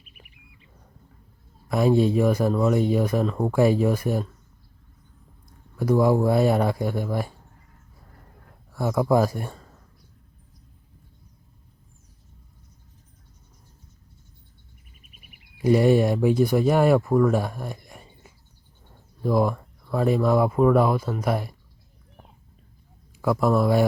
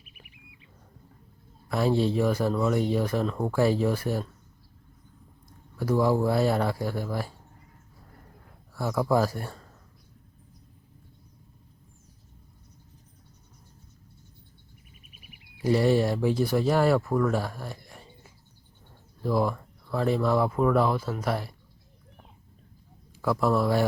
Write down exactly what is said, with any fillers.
ભાંગી ગયો છે ને વળી ગયો છે ને સુકાઈ ગયો છે બધું આવું આયા રાખે છે ભાઈ. આ કપાસ છે. લે યાર બગીચો ક્યાં આવ્યો ફૂલડા જો વાડીમાં આવા ફૂલડા હોતા ને થાય કપામાં વાય